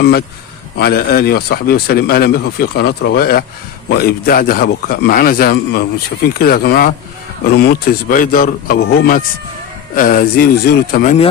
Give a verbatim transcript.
محمد وعلى آله وصحبه وسلم. أهلا بكم في قناة روائع وإبداع دهبك. معانا زي ما شايفين كده يا جماعة ريموت سبايدر أو هوماكس زيرو زيرو تمانية.